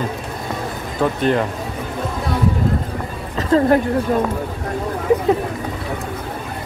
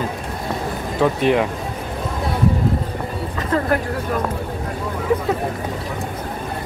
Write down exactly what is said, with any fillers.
Tortilla.